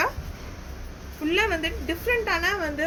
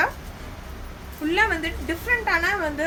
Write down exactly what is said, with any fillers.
ஃபுல்லாக வந்து டிஃப்ரெண்ட்டான வந்து